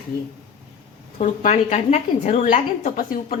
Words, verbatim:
થોડુંક પાણી કાઢી નાખીને જરૂર લાગે ને તો પછી ઉપર